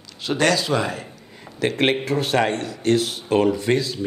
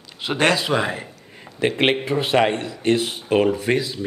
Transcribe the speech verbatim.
So that's why the collector size is always